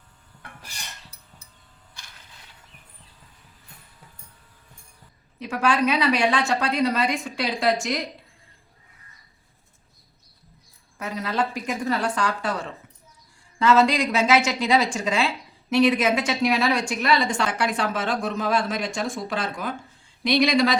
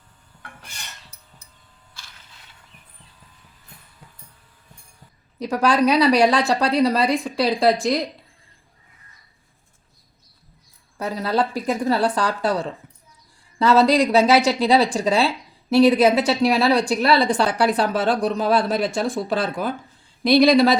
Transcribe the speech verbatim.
இப்போ பாருங்கள், நம்ம எல்லா சப்பாத்தியும் இந்த மாதிரி சுட்டு எடுத்தாச்சு. பாருங்கள், நல்லா பிக்கிறதுக்கு நல்லா சாஃப்டாக வரும். நான் வந்து இதுக்கு வெங்காய சட்னி தான் வச்சுருக்கிறேன். நீங்கள் இதுக்கு எந்த சட்னி வேணாலும் வச்சுக்கலாம், அல்லது தக்காளி சாம்பாரோ குருமாவோ அது மாதிரி வச்சாலும் சூப்பராக இருக்கும். நீங்களும் இந்த மாதிரி